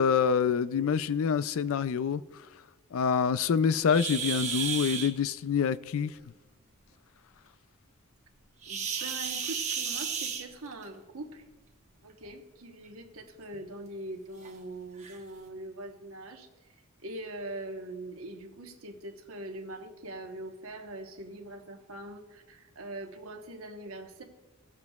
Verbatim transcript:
euh, d'imaginer un scénario. Euh, ce message, il vient d'où et il est destiné à qui? Ben, écoute, pour moi, c'est peut-être un couple, ok, qui vivait peut-être euh, dans, les, dans, dans le voisinage. Et, euh, et du coup, c'était peut-être euh, le mari qui avait offert euh, ce livre à sa femme euh, pour un de ses anniversaires.